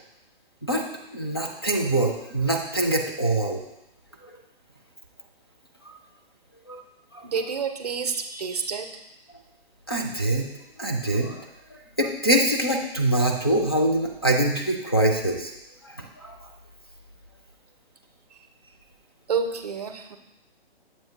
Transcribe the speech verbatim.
But nothing worked, nothing at all. Did you at least taste it? I did, I did. It tasted like tomato having an identity crisis. Okay.